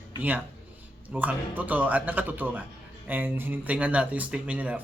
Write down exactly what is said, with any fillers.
Yun nga, mukhang totoo at nakatotoo nga. And hinintay nga natin yung statement nila